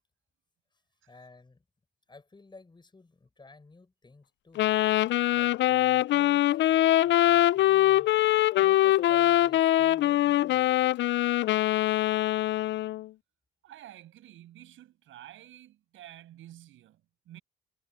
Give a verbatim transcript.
And I feel like we should try new things too, like joining clubs or cooking together, make us holidays feel more real. I agree. We should try that this year.